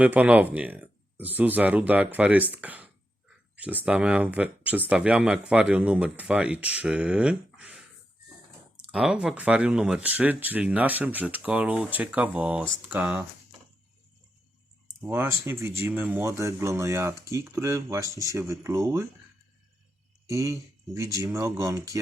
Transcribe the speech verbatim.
Ponownie Zuza Ruda akwarystka. Przedstawiamy, przedstawiamy akwarium numer dwa i trzy. A w akwarium numer trzy, czyli naszym przedszkolu, ciekawostka. Właśnie widzimy młode glonojadki, które właśnie się wykluły i widzimy ogonki